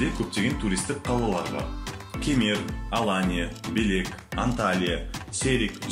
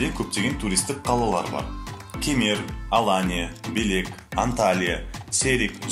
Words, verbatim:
Көптеген туристік қалалар бар. Кемер, Алания, Белек, Анталия, Серик